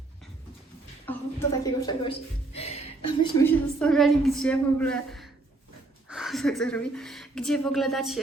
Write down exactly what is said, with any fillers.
O, do takiego czegoś. A myśmy się zastanawiali, gdzie w ogóle... Jak to robi? Gdzie w ogóle dać